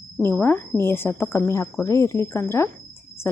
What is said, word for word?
ನೀವು ನೀರು ಸ್ವಲ್ಪ ಕಮ್ಮಿ ಹಾಕ್ಕೊರಿ ಇರ್ಲಿಕ್ಕಂದ್ರೆ